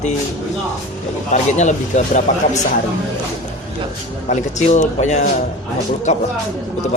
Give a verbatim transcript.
Targetnya lebih ke berapa cup sehari. Paling kecil pokoknya lima puluh cup lah.